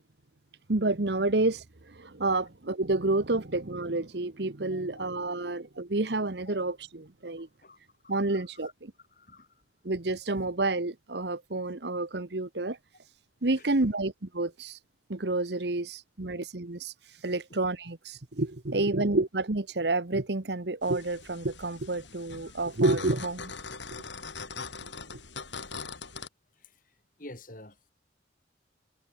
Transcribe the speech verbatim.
But nowadays, uh, with the growth of technology, people are we have another option like online shopping. With just a mobile or a phone or a computer, we can buy clothes, groceries, medicines, electronics, even furniture. Everything can be ordered from the comfort to of our home. Yes, uh,